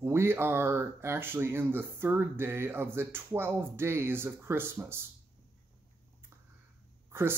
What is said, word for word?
We are actually in the third day of the twelve days of Christmas. Christmas